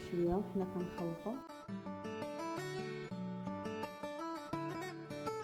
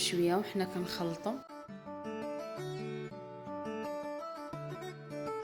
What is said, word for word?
شويه وحنا كنخلطو.